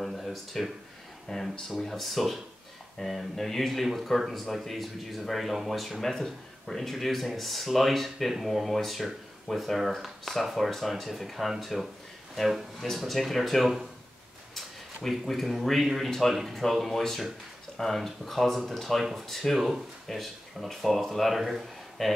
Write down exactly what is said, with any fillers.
in the house too. Um, so we have soot. Um, now usually with curtains like these we'd use a very low moisture method. We're introducing a slight bit more moisture with our Sapphire Scientific hand tool. Now this particular tool, we, we can really really tightly control the moisture, and because of the type of tool, it, try not to fall off the ladder here,